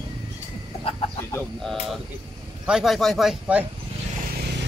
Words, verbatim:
Ờ... Phai phai phai phai phai